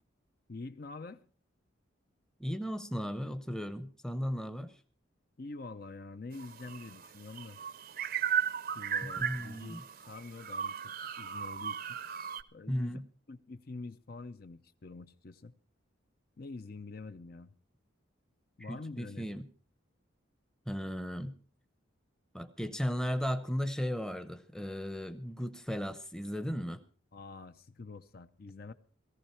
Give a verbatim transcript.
Yiğit ne haber? İyi ne olsun abi oturuyorum. Senden ne haber? İyi vallahi ya. Ne izleyeceğim diye düşünüyorum da. Ee, dizi sarmıyor da hani çok uzun olduğu için. Böyle Hı. güzel Türk bir film iz- falan izlemek istiyorum açıkçası. Ne izleyeyim bilemedim ya. Var mı Kült bir bir önerin? film. Ee, bak geçenlerde aklımda şey vardı. Ee, Goodfellas izledin mi? Aa, Sıkı Dostlar. İzleme.